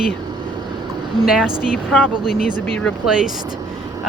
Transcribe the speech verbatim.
nasty, probably needs to be replaced.